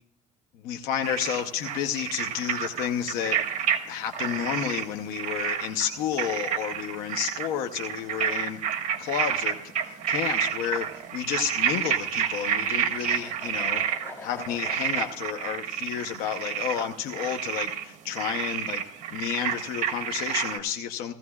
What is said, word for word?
we find ourselves too busy to do the things that happen normally when we were in school, or we were in sports, or we were in clubs or camps, where we just mingled with people and we didn't really, you know, have any hang-ups or, or fears about like, oh, I'm too old to like try and like meander through a conversation or see if some